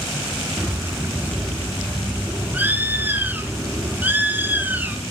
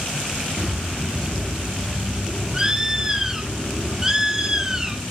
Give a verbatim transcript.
(no speech)